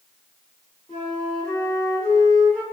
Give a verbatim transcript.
(no speech)